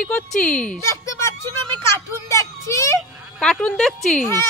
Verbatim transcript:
কি করছিস? দেখতে পাচ্ছ না আমি কার্টুন দেখছি। কার্টুন দেখছিস?